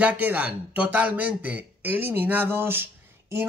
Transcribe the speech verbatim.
ya quedan totalmente eliminados y